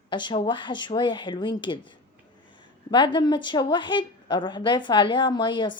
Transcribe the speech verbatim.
اشوحها شوية حلوين كده. بعد ما اتشوحت اروح ضايفة عليها مية